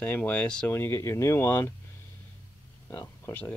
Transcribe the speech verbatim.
same way. So when you get your new one, well, of course I got